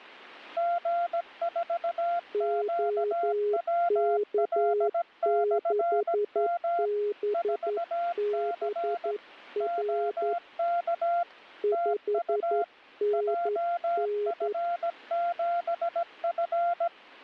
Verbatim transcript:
(no speech)